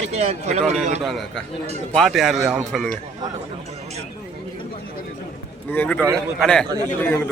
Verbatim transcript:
கட்டுவாங்க கட்டுவாங்க அக்கா. பாட்டு யாரு ஆன் பண்ணுங்க. நீங்கள் எங்கிட்ட வாங்க அண்ணே. நீங்கள் எங்கிட்ட